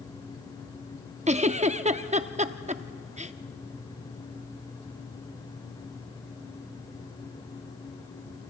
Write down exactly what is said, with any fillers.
(no speech)